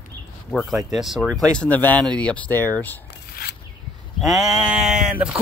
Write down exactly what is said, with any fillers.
work like this. So we're replacing the vanity upstairs. And of course,